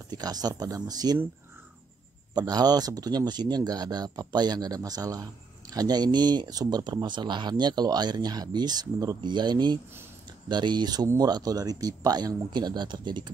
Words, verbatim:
seperti kasar pada mesin, padahal sebetulnya mesinnya nggak ada apa-apa ya, nggak ada masalah. Hanya ini sumber permasalahannya kalau airnya habis, menurut dia ini dari sumur atau dari pipa yang mungkin ada terjadi